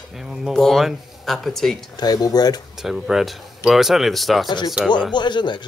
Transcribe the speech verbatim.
Anyone more bon wine? Appetit. Table bread. Table bread. Well, it's only the starter. Actually, so, what, uh, what is in there?